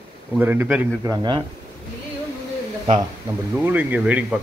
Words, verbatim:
உங்கள் ரெண்டு பேர் இங்கே இருக்கிறாங்க. ஆ நம்ம லூலு இங்கே வேடிக்கை பார்க்க